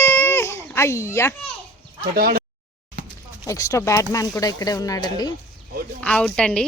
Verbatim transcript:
అయ్యా extra Batman కూడా ఇక్కడే ఉన్నాడండి. అవుట్ అండి.